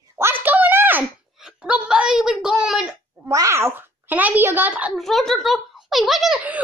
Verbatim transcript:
What's going on? The baby coming. Wow. Can I be your god? Wait, what?